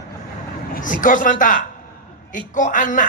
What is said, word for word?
Si Gosmanta, iko anak